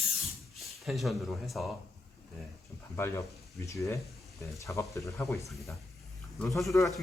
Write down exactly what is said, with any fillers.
텐션으로 해서 네, 좀 반발력 위주의 네, 작업들을 하고 있습니다. 물론 선수들 같은